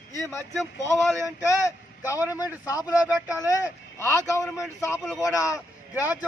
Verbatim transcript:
ఈ మద్యం పోవాలి అంటే గవర్నమెంట్ షాపులో పెట్టాలి. ఆ గవర్నమెంట్ షాపులు కూడా గ్రాడ్యుయేట్